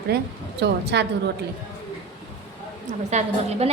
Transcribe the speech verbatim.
આપણે જો સાદું રોટલી આપણે સાદું રોટલી બનાવી